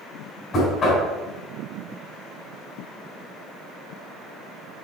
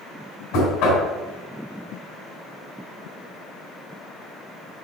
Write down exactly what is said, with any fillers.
(no speech)